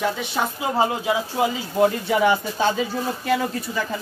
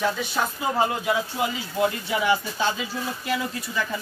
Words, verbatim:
যাদের স্বাস্থ্য ভালো, যারা চুয়াল্লিশ বডির যারা আছে তাদের জন্য কেন কিছু দেখান